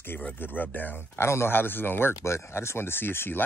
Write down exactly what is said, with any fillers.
Gave her a good rub down. I don't know how this is gonna work, but I just wanted to see if she liked it.